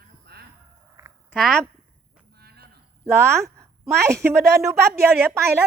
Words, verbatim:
ครับเหรอไม่มาเดินดูแป๊บเดียวเดี๋ยวไปแล้ว